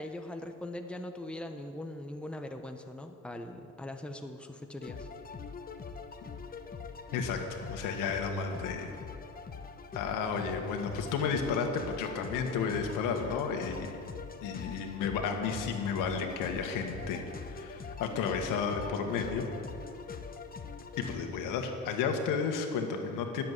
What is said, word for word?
ellos al responder ya no tuvieran ningún, ninguna vergüenza, ¿no? Al, al hacer su, sus fechorías. Exacto, o sea, ya era más de... Ah, oye, bueno, pues tú me disparaste, pues yo también te voy a disparar, ¿no? Y, y me, a mí sí me vale que haya gente atravesada de por medio y pues les voy a dar. Allá ustedes, cuéntame, ¿no tienen